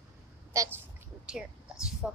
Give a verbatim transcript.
That's ter- that's fucking